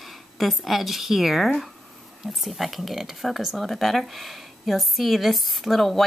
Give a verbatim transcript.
this edge here. Let's see if I can get it to focus a little bit better. You'll see this little white